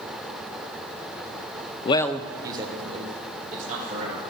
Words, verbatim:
Well, he said, it's not forever.